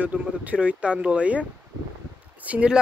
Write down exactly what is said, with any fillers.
Tiroidden dolayı. Sinirler